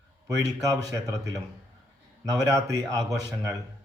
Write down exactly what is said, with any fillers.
പൊയിൽക്കാവ് ക്ഷേത്രത്തിലും നവരാത്രി ആഘോഷങ്ങൾ